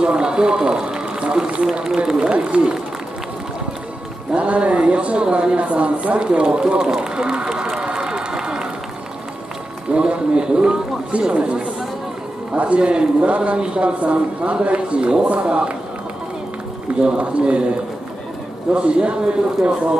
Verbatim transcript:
京都昨日ひゃくメートルだいいちい、ななレーン吉岡里奈さん、西京京都、よんひゃくメートルいちいの選手です。はちレーン村上光さん、神田一大阪、以上のはちめいで女子にひゃくメートル競争